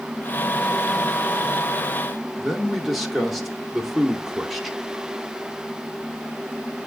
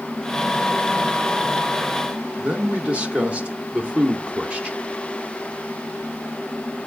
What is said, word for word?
Then we discussed the food question.